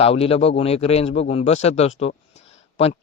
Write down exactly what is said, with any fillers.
सावलीला बघून एक रेंज बघून बसत असतो. पण